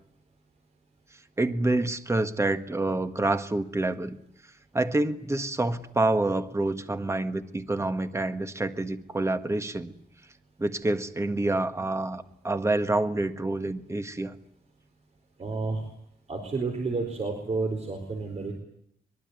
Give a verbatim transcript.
It builds trust at uh, grassroots level. I think this soft power approach combined with economic and strategic collaboration, which gives India a, a well-rounded role in Asia. Uh, Absolutely, that soft power is often under